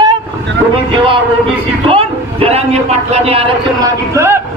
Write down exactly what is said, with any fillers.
तुम्ही जेव्हा ओबीसीतून जरांगे पाटलांनी आरक्षण मागितलं